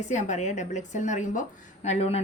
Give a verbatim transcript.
ഞാൻ പറയാം. Double X L എന്ന് പറയുമ്പോൾ നല്ലോണം